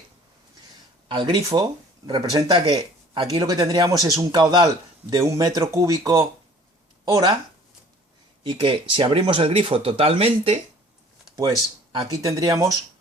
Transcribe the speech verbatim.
al grifo, representa que aquí lo que tendríamos es un caudal de un metro cúbico hora, y que si abrimos el grifo totalmente, pues aquí tendríamos